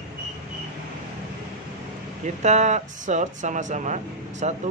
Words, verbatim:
Kita search sama-sama satu